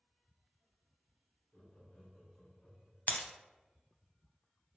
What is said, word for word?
(no speech)